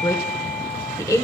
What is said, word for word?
Wait. The